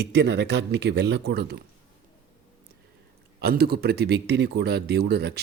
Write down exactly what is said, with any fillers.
నిత్య నరకాగ్నికి వెళ్ళకూడదు. అందుకు ప్రతి వ్యక్తిని కూడా దేవుడు రక్ష